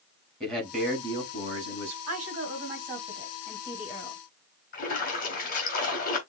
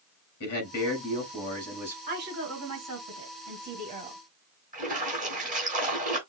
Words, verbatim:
It had bare deal floors and was I shall go over myself with it and see the Earl.